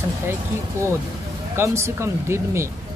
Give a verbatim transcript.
है कि वो कम से कम दिन में